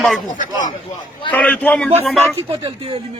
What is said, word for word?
mbal ko tawlay trois mun ko mbal